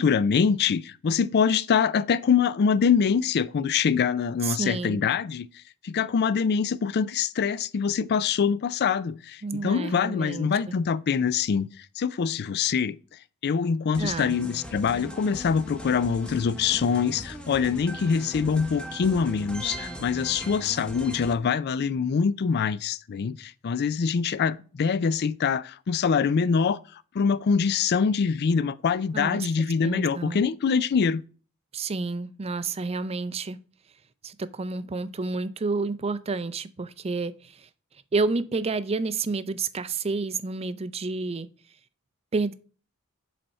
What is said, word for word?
futuramente, você pode estar até com uma uma demência quando chegar na numa certa Sim. idade, ficar com uma demência por tanto estresse que você passou no passado. Então não É, vale mais não vale realmente. tanto a pena assim. Se eu fosse você, eu enquanto Hã. estaria nesse trabalho, eu começava a procurar uma outras opções. Olha, nem que receba um pouquinho a menos, mas a sua saúde, ela vai valer muito mais, tá bem. Então às vezes a gente a deve aceitar um salário menor por uma condição de vida, uma Com qualidade de vida melhor, certeza. porque nem tudo é dinheiro. Sim, nossa, realmente, você tocou num ponto muito importante, porque eu me pegaria nesse medo de escassez, no medo de per